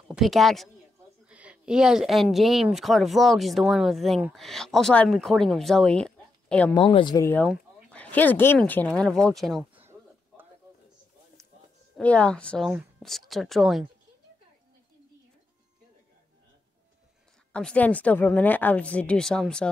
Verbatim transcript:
Or pickaxe. Yes, and James Carter Vlogs is the one with the thing. Also, I'm recording of Zoe, a Among Us video. She has a gaming channel and a vlog channel. Yeah, so let's start trolling. I'm standing still for a minute. I was to do something, so.